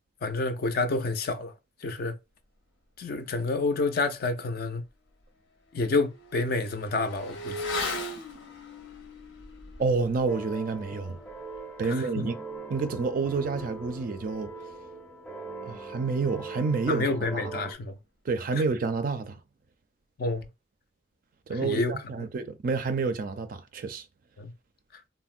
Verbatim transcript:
反正国家都很小了，就是就是整个欧洲加起来可能也就北美这么大吧，我估计。哦，那我觉得应该没有，北美应应该整个欧洲加起来估计也就啊还没有还没那有加拿大，没有北美大是吗？对，还没有加拿大大，哦，整个欧洲加起来，也有可能。对的，没还没有加拿大大，确实。